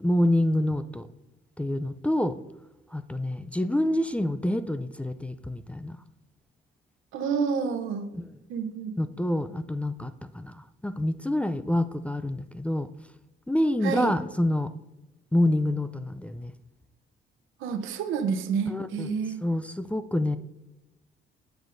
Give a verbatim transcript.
モーニングノートっていうのと、あとね自分自身をデートに連れていくみたいなのと、あと何かあったかな、なんかみっつぐらいワークがあるんだけど、メインがそのモーニングノートなんだよね。あ、そうなんですね。うん、へえ。そう、すごくね